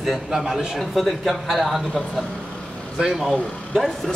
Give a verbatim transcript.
لا معلش. فضل كام حلقه عنده كام سنه؟ زي ما هو بس